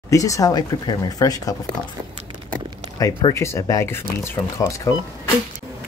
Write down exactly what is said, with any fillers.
This is how I prepare my fresh cup of coffee. I purchased a bag of beans from Costco.